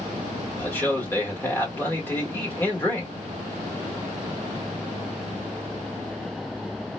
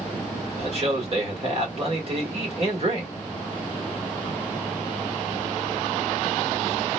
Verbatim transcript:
That shows they had had plenty to eat and drink.